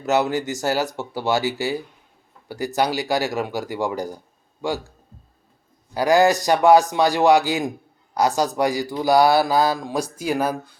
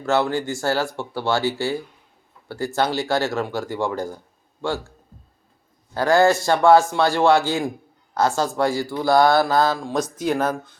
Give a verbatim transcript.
Brownie दिसायलाच फक्त बारीक आहे, पण ते चांगले कार्यक्रम करते बाबड्याचा बघ. अरे शाबास माझी वाघीन, असाच पाहिजे तुला ना, मस्ती आहे ना.